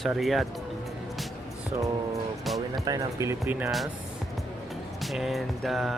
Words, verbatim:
Sa Riyadh. So, pauwi na tayo ng Pilipinas. And uh,